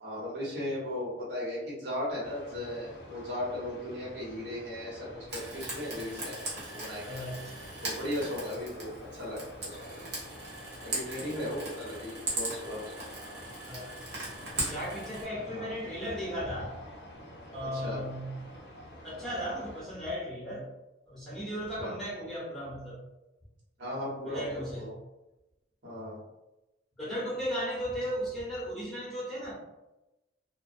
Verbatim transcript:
हाँ, तो फिर से वो बताया गया कि जाट है ना, ज वो जाट वो दुनिया के हीरे हैं, ऐसा कुछ करके उसमें रील्स है, बनाया गया। तो बढ़िया सॉन्ग है, अभी तो अच्छा लगा मुझे सॉन्ग। अभी ट्रेंडिंग में है वो, मतलब अभी क्लोज क्लोज। जाट पिक्चर का एक्चुअली मैंने ट्रेलर देखा था। अच्छा। अच्छा था, मुझे पसंद आया ट्रेलर। सनी देओल का अच्छा। कमबैक हो गया पूरा, मतलब हाँ, हाँ, पूरा हो विदाई गया टू अब से। तो। हाँ। गदर टू के गाने जो थे उसके अंदर ओरिजिनल जो थे ना,